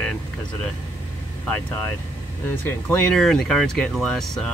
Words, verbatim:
because of the high tide. And it's getting cleaner and the current's getting less. Uh,